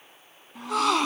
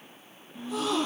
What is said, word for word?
(no speech)